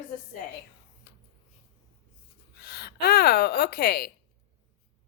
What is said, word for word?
What does this say? Oh, okay.